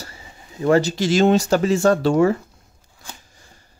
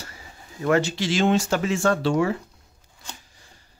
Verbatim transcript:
eu adquiri um estabilizador